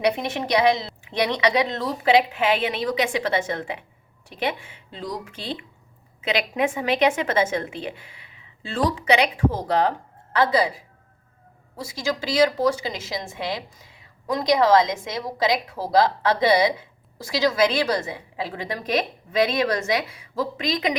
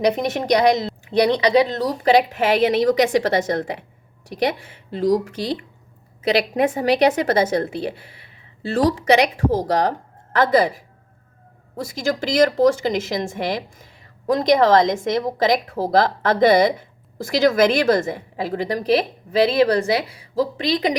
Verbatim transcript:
Definition क्या है, यानी अगर लूप करेक्ट है या नहीं वो कैसे पता चलता है, ठीक है। लूप की करेक्टनेस हमें कैसे पता चलती है, लूप करेक्ट होगा अगर उसकी जो प्री और पोस्ट कंडीशंस हैं उनके हवाले से वो करेक्ट होगा अगर उसके जो वेरिएबल्स हैं, एल्गोरिथम के वेरिएबल्स हैं, वो प्री कंडीशन